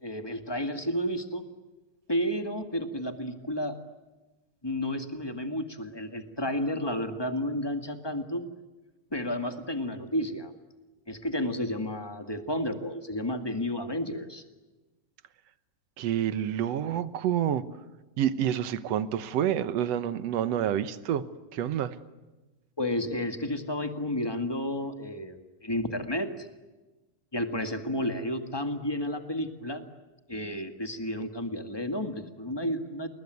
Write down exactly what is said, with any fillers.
Eh, el tráiler sí lo he visto, pero, pero pues la película no es que me llame mucho. El, el tráiler, la verdad, no engancha tanto, pero además te tengo una noticia. Es que ya no se llama The Thunderbolts, se llama The New Avengers. ¡Qué loco! ¿Y, y eso sí cuánto fue? O sea, no, no, no había visto. ¿Qué onda? Pues eh, es que yo estaba ahí como mirando eh, en internet y al parecer como le ha ido tan bien a la película, eh, decidieron cambiarle de nombre. Fue una, una